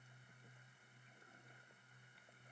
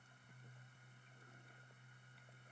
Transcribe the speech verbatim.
(no speech)